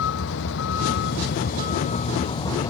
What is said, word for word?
(no speech)